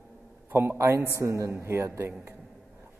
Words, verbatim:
vom Einzelnen her denken